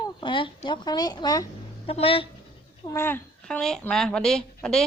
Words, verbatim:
มายกข้างนี้มายกมายกมาข้างนี้มาสวัสดีสวัสดี